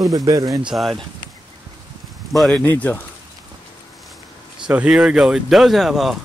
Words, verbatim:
A little bit better inside, but it needs a, so here we go. It does have a